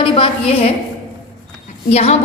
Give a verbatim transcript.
वाली बात ये है, यहाँ